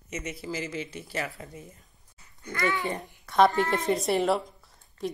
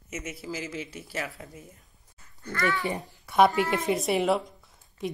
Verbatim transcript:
ये देखिए मेरी बेटी क्या कर रही है। देखिए खा पी के फिर से इन लोग